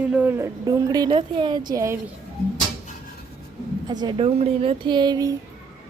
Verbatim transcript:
ડુંગળી નથી આજે આવી આજે ડુંગળી નથી આવી